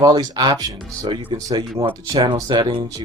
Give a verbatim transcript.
all these options. So you can say you want the channel settings, you